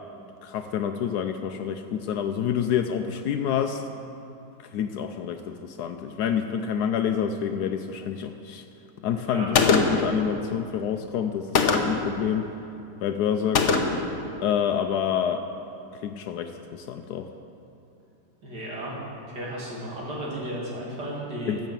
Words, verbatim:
Kraft der Natur, sage ich mal, schon recht gut sein. Aber so wie du sie jetzt auch beschrieben hast, klingt es auch schon recht interessant. Ich meine, ich bin kein Manga-Leser, deswegen werde ich es wahrscheinlich auch nicht anfangen, bis mit Animation für rauskommt. Das ist auch ein Problem bei Berserk. Äh, aber klingt schon recht interessant auch. Ja, okay, hast du noch andere, die dir jetzt einfallen? Die